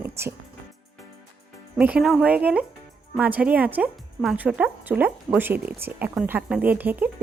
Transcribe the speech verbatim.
নিচ্ছি। মেখে নেওয়া হয়ে গেলে মাঝারি আঁচে মাংসটা চুলায় বসিয়ে দিয়েছি। এখন ঢাকনা দিয়ে ঢেকে